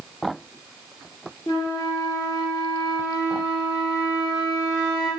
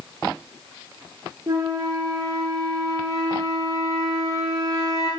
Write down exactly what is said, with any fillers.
(no speech)